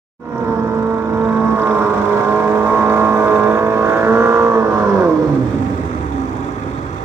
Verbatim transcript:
(no speech)